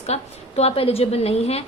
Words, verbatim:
का। तो आप एलिजिबल नहीं हैं।